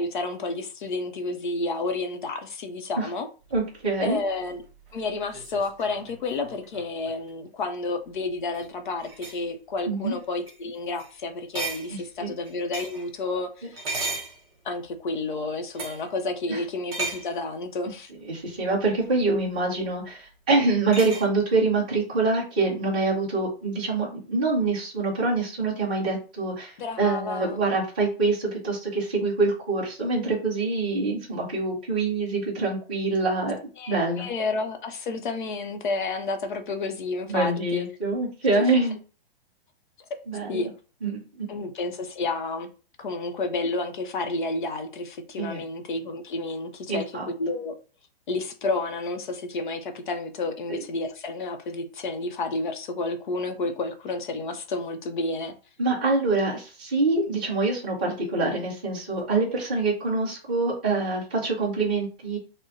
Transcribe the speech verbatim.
aiutare un po' gli studenti così a orientarsi, diciamo. Okay. Ehm, mi è rimasto a cuore anche quello perché mh, quando vedi dall'altra parte che qualcuno Mh-mh. poi ti ringrazia perché gli sei stato Sì. davvero d'aiuto, anche quello, insomma, è una cosa che, che mi è piaciuta tanto. Sì, sì, sì, ma perché poi io mi immagino, magari quando tu eri in matricola che non hai avuto, diciamo, non nessuno, però nessuno ti ha mai detto, ehm: Brava. "Guarda, fai questo piuttosto che segui quel corso", mentre così, insomma, più più easy, più tranquilla, Sì, è bello. vero, assolutamente, è andata proprio così, infatti. Bellissimo, okay. Sì, Bello. Mh-mh. mm, penso sia comunque bello anche farli agli altri Sì, effettivamente i complimenti, cioè che infatti. quello li sprona. Non so se ti è mai capitato Sì. invece di essere nella posizione di farli verso qualcuno e quel qualcuno ci è rimasto molto bene. Ma allora sì, diciamo io sono particolare, nel senso alle persone che conosco, ehm, faccio complimenti